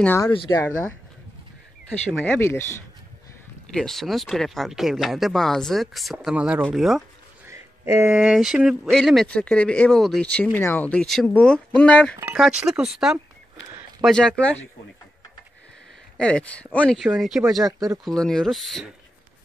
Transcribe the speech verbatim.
Bina rüzgarda taşımayabilir. Biliyorsunuz prefabrik evlerde bazı kısıtlamalar oluyor. Ee, şimdi elli metrekare bir ev olduğu için, bina olduğu için bu. Bunlar kaçlık ustam? Bacaklar? on iki on iki. Evet, on iki on iki bacakları kullanıyoruz.